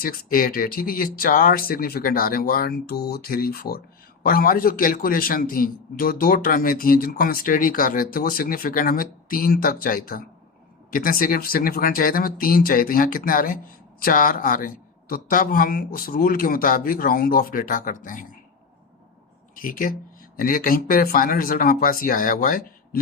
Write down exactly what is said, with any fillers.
Six eight है, ठीक है। ये चार सिग्निफिकेंट आ रहे हैं, वन टू थ्री फोर। और हमारी जो कैलकुलेशन थी, जो दो टर्में थी जिनको हम स्टडी कर रहे थे, वो सिग्निफिकेंट हमें तीन तक चाहिए था। कितने सिग्निफिकेंट चाहिए थे? हमें तीन चाहिए थे। यहाँ कितने आ रहे हैं? चार आ रहे हैं। तो तब हम उस रूल के मुताबिक राउंड ऑफ डेटा करते हैं, ठीक है। यानी कि कहीं पे फाइनल रिजल्ट हमारे पास ये आया हुआ है,